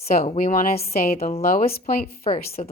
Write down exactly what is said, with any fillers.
So we want to say the lowest point first. So